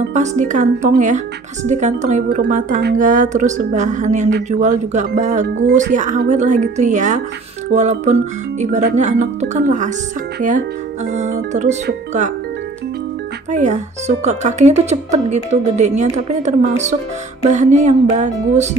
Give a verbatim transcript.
pas di kantong ya, pas di kantong ibu rumah tangga. Terus bahan yang dijual juga bagus ya, awet lah gitu ya, walaupun ibaratnya anak tuh kan lasak ya, uh, terus suka apa ya, suka kakinya tuh cepet gitu gedenya, tapi ini termasuk bahannya yang bagus.